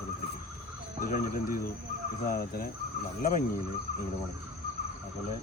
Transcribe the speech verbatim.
ഇത് കഴിഞ്ഞിട്ട് എന്ത് ചെയ്തു ഈ സാധനത്തിന് നല്ല ഭംഗിയിൽ ഇങ്ങനെ മുടക്കി അതുപോലെ